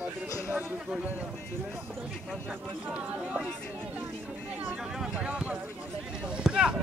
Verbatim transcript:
Adresele grupului Iana Mulțele,